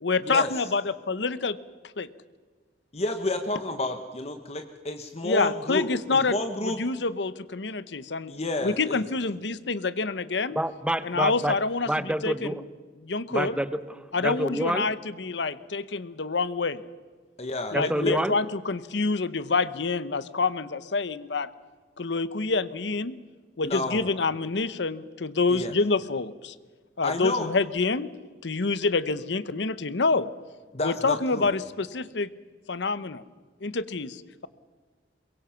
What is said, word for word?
We're talking yes. about a political clique. Yes, we are talking about, you know, clique, a small Yeah, group, clique is not reducible to communities. And yes, we keep confusing these things again and again. But, but, and but, also, but, I don't want us to be taken, Yunko, I don't want you and I to be like taken the wrong way. Yeah. Like they're one. trying to confuse or divide Yin, as comments are saying that we're just no. giving ammunition to those yes. Jingophobes, uh, those know. who hate Yin, to use it against Yin community. No, That's we're talking about a specific phenomenon, entities.